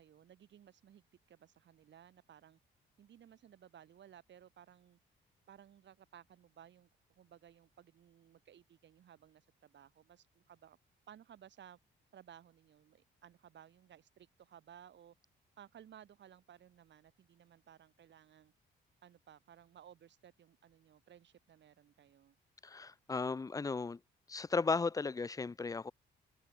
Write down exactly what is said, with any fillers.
sa'yo, nagiging mas mahigpit ka ba sa kanila na parang hindi naman sa nababalewala pero parang parang tatapakan mo ba yung kumbaga yung pagiging magkaibigan niyo habang nasa trabaho? Mas ano ka ba paano ka ba sa trabaho ninyo? May ano ka ba, yung na-istrikto ka ba o ah, kalmado ka lang pa rin naman at hindi naman parang kailangang ano pa, parang ma-overstep yung ano niyo, friendship na meron kayo? Um, ano, sa trabaho talaga siyempre ako